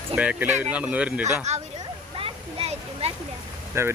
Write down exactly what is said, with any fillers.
ബാക്കിൽ അവർ നടന്നു വരുന്നുണ്ട് കേട്ടാ.